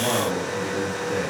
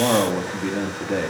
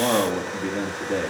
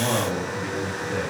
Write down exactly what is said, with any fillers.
tomorrow, what can be done today.